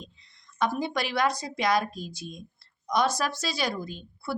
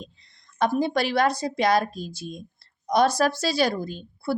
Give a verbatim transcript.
अपने परिवार से प्यार कीजिए और सबसे ज़रूरी खुद